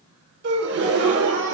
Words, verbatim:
(no speech)